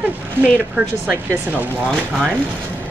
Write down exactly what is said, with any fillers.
I haven't made a purchase like this in a long time.